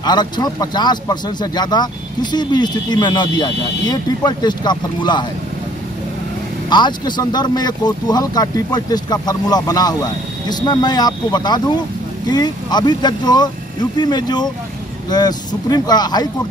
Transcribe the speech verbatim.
आरक्षण पचास परसेंट से ज़्यादा किसी भी स्थिति में न दिया जाए। ये ट्रिपल टेस्ट का फार्मूला है। आज के संदर्भ में ये कौतूहल का ट्रिपल टेस्ट का फार्मूला बना हुआ है, जिसमें मैं आपको बता दूं कि अभी तक जो यूपी में जो सुप्रीम हाई कोर्ट